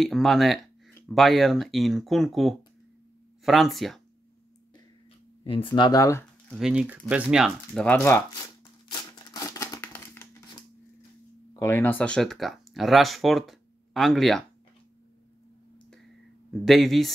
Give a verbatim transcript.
Mane, Bayern i Nkunku, Francja. Więc nadal wynik bez zmian. dwa dwa. Kolejna saszetka. Rashford, Anglia. Davis,